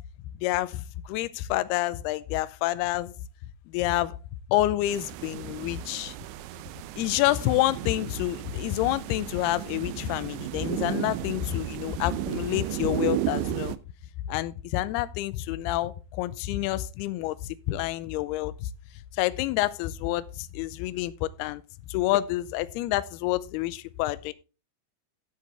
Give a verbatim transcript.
They have great fathers, like their fathers, they have always been rich. It's just one thing to it's one thing to have a rich family, then it's another thing to, you know, accumulate your wealth as well. And it's another thing to now continuously multiplying your wealth. So I think that is what is really important to all this. I think that is what the rich people are doing.